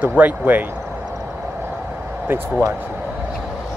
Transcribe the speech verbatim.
the right way. Thanks for watching.